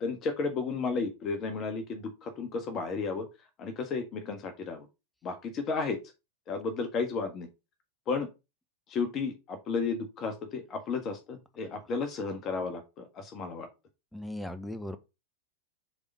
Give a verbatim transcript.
त्यांच्याकडे बघून मला ही प्रेरणा मिळाली, की दुःखातून कसं बाहेर यावं आणि कसं एकमेकांसाठी राहावं. बाकीचे तर आहेच, त्याबद्दल काहीच वाद नाही. पण शेवटी आपलं जे दुःख असतं ते आपलंच असतं. ते आपल्यालाच सहन करावं लागतं, असं मला वाटतं. नाही, अगदी बरोबर.